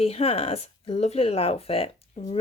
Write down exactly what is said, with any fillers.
He has a lovely little outfit,